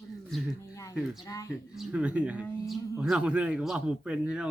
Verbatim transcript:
ไม่ใหญ่ก็ได้ไม่ใหญ่เราเลยก็ว่าบุเป็นใช่ไหม